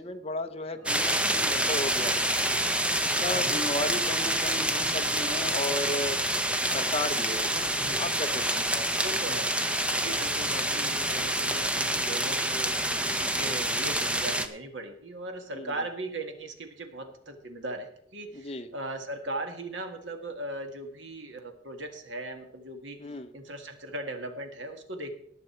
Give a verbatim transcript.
Management बड़ा जो है बेहतर हो गया है, जिम्मेवारी कहीं ना कहीं हम सकती हैं और सरकार भी है। आप क्या कहते हैं? देनी पड़ेगी और सरकार भी कहीं ना कहीं इसके पीछे बहुत हद तक जिम्मेदार है, क्योंकि आ, सरकार ही ना मतलब आ, जो भी प्रोजेक्ट्स है, मतलब जो भी हम्म इंफ्रास्ट्रक्चर का डेवलपमेंट है उसको देख